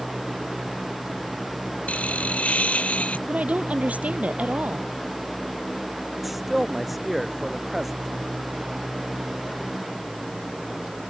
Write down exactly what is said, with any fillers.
But I don't understand it at all. Still my spirit for the present.